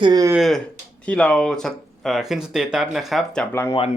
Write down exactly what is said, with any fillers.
คือที่เราขึ้นสเตตัสนะครับจับรางวัล